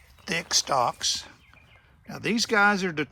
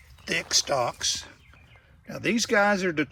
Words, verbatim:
thick stalks. Now these guys are